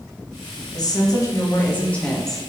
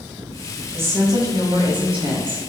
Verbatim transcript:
The sense of humor is intense.